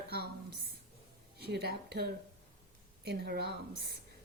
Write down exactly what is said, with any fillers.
arms. She wrapped her in her arms.